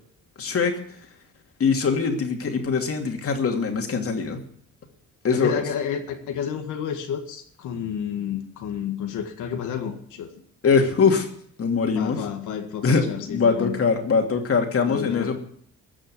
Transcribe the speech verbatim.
Shrek y solo identificar y poderse identificar los memes que han salido. Hay que, Eso hay que- es. hay que- hay que hacer un juego de shots con, con, con Shrek. Cada que pasa algo, shot. Eh, uf, nos Pa, morimos. pa, pa, pa, parchar, sí, Va a sería bueno. tocar, va a tocar. Quedamos Dale, en eso. dale.